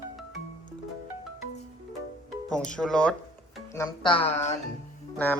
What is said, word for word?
ผงชูรสน้ำตาลน้